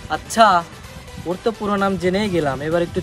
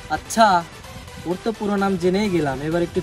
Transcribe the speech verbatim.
আচ্ছা, ওর তো পুরো নাম জেনেই গেলাম, এবার একটু